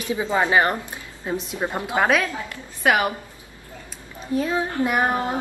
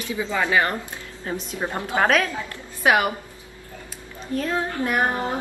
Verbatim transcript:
super blonde now. I'm super pumped about it. So yeah, now